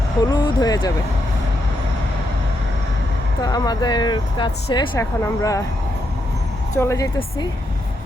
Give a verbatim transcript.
হলুদ হয়ে যাবে। তো আমাদের কাজ শেষ, এখন আমরা চলে যেতেছি।